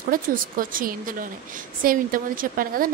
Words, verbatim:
కూడా చూసుకోవచ్చు ఇందులోనే. సేమ్ ఇంతకుముందు చెప్పాను కదా